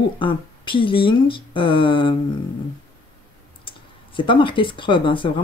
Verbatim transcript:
ou un peeling. Euh, c'est pas marqué scrub, hein, c'est vraiment